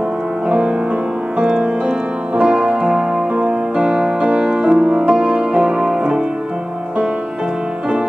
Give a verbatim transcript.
(no speech)